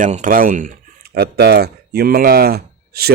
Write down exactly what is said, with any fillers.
yung crown. At uh, yung mga